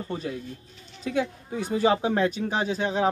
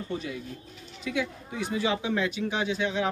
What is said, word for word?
हो जाएगी। ठीक है, तो इसमें जो आपका मैचिंग का, जैसे अगर आप